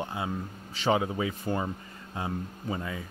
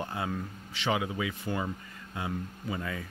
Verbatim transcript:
um, shot of the waveform um, when I